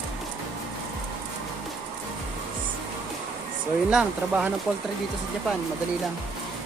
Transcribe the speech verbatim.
So yun lang, trabaho ng poultry dito sa Japan, madali lang.